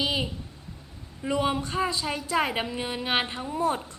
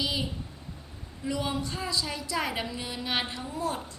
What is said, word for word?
รวมค่าใช้จ่ายดำเนินงานทั้งหมด